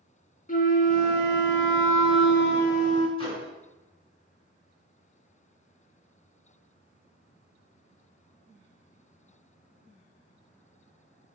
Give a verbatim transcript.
(no speech)